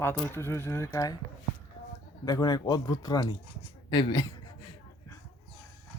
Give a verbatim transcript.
পাথর চুষে চুষে খায়। দেখুন এক অদ্ভুত প্রাণী।